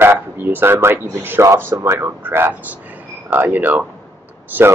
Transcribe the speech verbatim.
craft reviews. I might even show off some of my own crafts, uh, you know. So